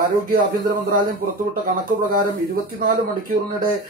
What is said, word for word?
ആരോഗ്യ ആഭ്യന്തര മന്ത്രാലയം പുറത്തുവിട്ട കണക്ക് പ്രകാരം ഇരുപത്തിനാല് മണിക്കൂറിനിടെ